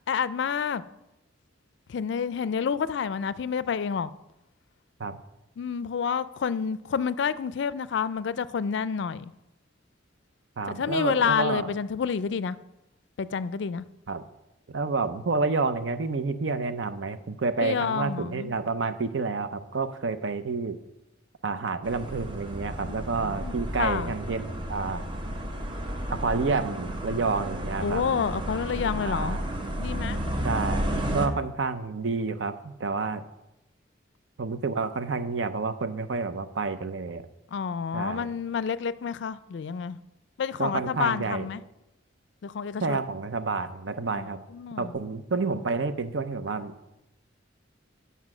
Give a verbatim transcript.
แออัดมากเห็นในเห็นในรูปก็ถ่ายมานะพี่ไม่ได้ไปเองหรอกครับอืมเพราะว่าคนคนมันใกล้กรุงเทพนะคะมันก็จะคนแน่นหน่อยแต่ถ้ามีเวลาเลยไปจันทบุรีก็ดีนะไปจันทร์ก็ดีนะครับแล้วแบบพวกระยองอะไรเงี้ยพี่มีที่เที่ยวแนะนำไหมผมเคยไประยครั้งองล่าสุดนี่ประมาณปีที่แล้วครับก็เคยไปที่อ่าหาดแม่ลำพึงอะไรเงี้ยครับแล้วก็ที่ใกล้ค่ะกันเพชรอ่าอควาเรียมระยองอะไรเงี้ยโอ้ครับเอาเขาเรื่องระยองเลยเหรอดีไหมใช่ก็ค่อนข้างดีอยู่ครับแต่ว่าผมรู้สึกว่าค่อนข้างเงียบเพราะว่าคนไม่ค่อยแบบว่าไปกันเลยอะอ๋อใช่มันมันเล็กๆไหมคะหรือยังไงเป็นขก็ค่องรัอนฐข้างบาลใหญ่ทำไหมหรือของเอกใช่ชนครับของรัฐบาลรัฐบาลครับอืแต่ผมมช่วงที่ผมไปได้เป็นช่วงที่แบบว่า